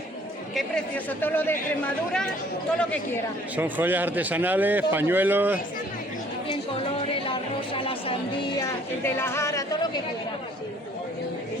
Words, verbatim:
Qué precioso, todo lo de Extremadura, todo lo que quiera. Son joyas artesanales, pañuelos. Y en colores, la rosa, la sandía, el de la jara, todo lo que quiera.